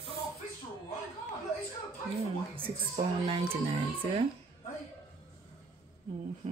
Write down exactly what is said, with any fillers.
Mm, six pound ninety nine, yeah? Mm-hmm.